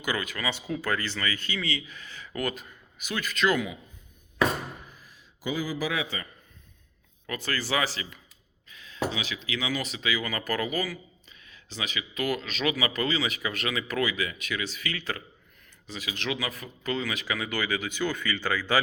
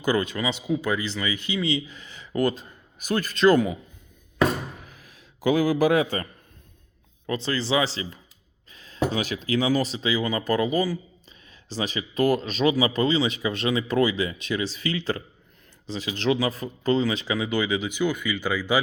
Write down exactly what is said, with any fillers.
Коротше, у нас купа різної хімії. От. Суть в чому? Коли ви берете оцей засіб, значить, і наносите його на поролон, значить, то жодна пилиночка вже не пройде через фільтр, значить, жодна пилиночка не дойде до цього фільтра і далі